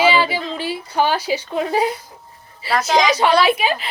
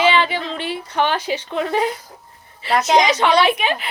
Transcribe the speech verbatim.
আগে মুড়ি খাওয়া শেষ করবে, সবাইকে